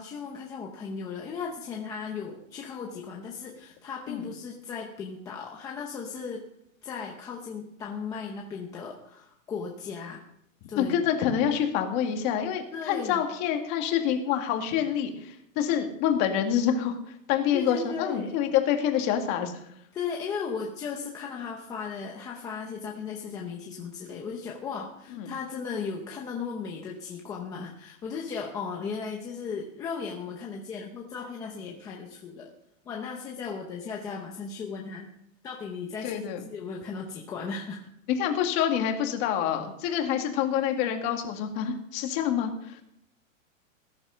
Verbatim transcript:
去问看一下我朋友了，因为他之前他有去看过极光，但是他并不是在冰岛，他那时候是在靠近丹麦那边的国家。我真的可能要去访问一下，因为看照片、看视频，哇，好绚丽。但是问本人之后，当地人跟我说，嗯，有一个被骗的小傻子。对，因为我就是看到他发的，他发那些照片在社交媒体什么之类，我就觉得哇，嗯、他真的有看到那么美的极光嘛？我就觉得哦，原来就是肉眼我们看得见，然后照片那些也拍得出的。哇，那现在我等下就要马上去问他，到底你在现实有没有看到极光啊？你看不说你还不知道哦，这个还是通过那个人告诉我说啊，是这样吗？